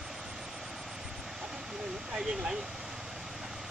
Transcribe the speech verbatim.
Đây